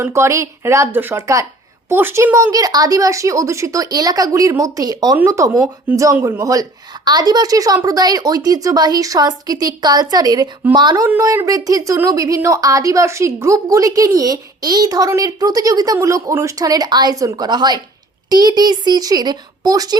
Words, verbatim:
করে রাজ্য সরকার। পশ্চিমবঙ্গের আদিবাসী অধ্যুষিত এলাকাগুলির মধ্যে অন্যতম জঙ্গলমহল। আদিবাসী সম্প্রদায়ের ঐতিহ্যবাহী সাংস্কৃতিক কালচারের মানোন্নয়ন বৃদ্ধির জন্য বিভিন্ন আদিবাসী গ্রুপগুলিকে নিয়ে এই ধরনের প্রতিযোগিতামূলক অনুষ্ঠানের আয়োজন করা হয়। টিডিসিসির পশ্চিম